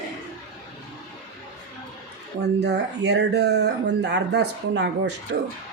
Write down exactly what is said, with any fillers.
ಒಂದು ಎರಡು ಒಂದು ಅರ್ಧ ಸ್ಪೂನ್ ಆಗೋಷ್ಟು